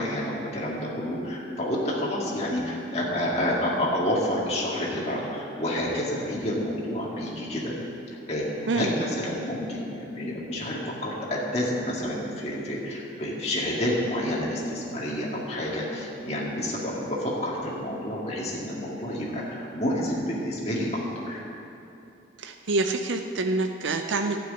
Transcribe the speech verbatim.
حاجة من الكلام ده كله، فقُلت خلاص يعني أ أ أ أ أوفّر للشهر اللي بعده، وهكذا. هي الموضوع بييجي كده. آآ هل إمم. مثلًا ممكن م مش عارف فكّرت ألتزم مثلًا في في ب في شهادات معيّنة استثمارية أو حاجة، يعني لسه ب بافكّر في الموضوع بحيث إن الموضوع يبقى مُلزم بالنسبة لي أكتر. هي فكرة إنك تعمل